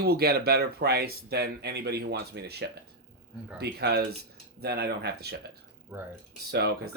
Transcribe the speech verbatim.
will get a better price than anybody who wants me to ship it. Okay. Because then I don't have to ship it. Right. So, because